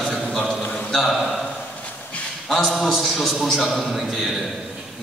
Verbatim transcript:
trecut partea lor. Dar am spus și o spun și acum în încheiere.